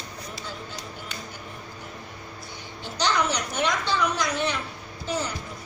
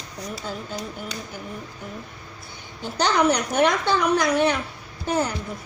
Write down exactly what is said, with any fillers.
Mình tới không nè, người đó tới không năng nữa không? Cái này